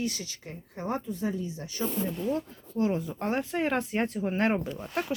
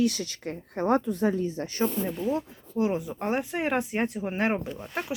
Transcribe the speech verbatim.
трішечки хелату заліза, щоб не було хлорозу. Але в цей раз я цього не робила. Також